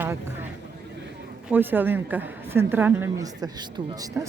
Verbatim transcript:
Так, ось ялинка, центральне місце штучна,